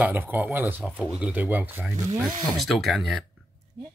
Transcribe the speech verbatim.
Started off quite well, as I thought we were going to do well today, but yeah. Well, we still can yet.